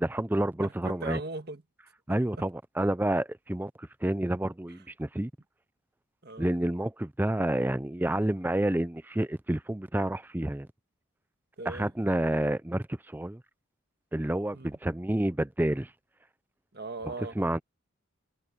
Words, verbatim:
ده الحمد لله ربنا سترها كنت معايا. هموت. ايوه طبعا، انا بقى في موقف تاني ده برضو ايه مش ناسيه. اه. لان الموقف ده يعني يعلم معايا، لان في التليفون بتاعي راح فيها يعني. تمام. اخدنا مركب صغير اللي هو مم. بنسميه بدال، اه. لو اه. تسمع عنه.